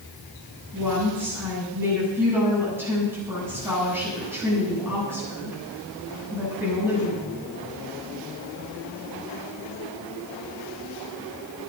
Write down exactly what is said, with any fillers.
Once I made a futile attempt for a scholarship at Trinity, Oxford, but failed again.